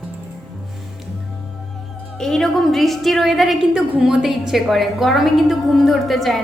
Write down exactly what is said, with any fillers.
এইরকম বৃষ্টির ওয়েদারে কিন্তু ঘুমোতে ইচ্ছে করে, গরমে কিন্তু ঘুম ধরতে চায় না।